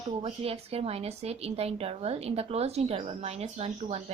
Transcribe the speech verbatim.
two over three x square minus eight in the interval in the closed interval minus one to one by